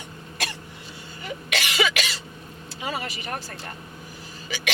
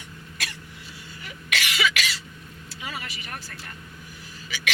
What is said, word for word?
I don't know how she talks like that.